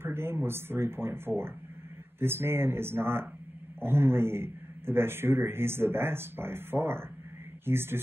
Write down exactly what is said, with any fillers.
per game was three point four. This man is not only the best shooter, he's the best by far. He's just